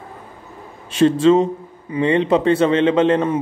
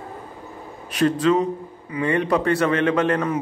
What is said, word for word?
Shih Tzu male puppies available in